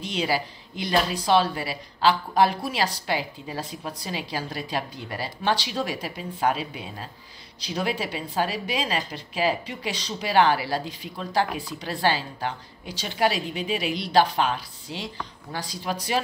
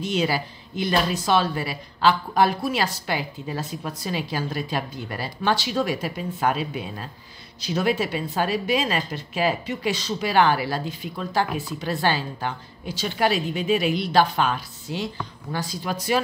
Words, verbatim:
dire il risolvere ac- alcuni aspetti della situazione che andrete a vivere, ma ci dovete pensare bene. Ci dovete pensare bene perché più che superare la difficoltà che si presenta e cercare di vedere il da farsi, una situazione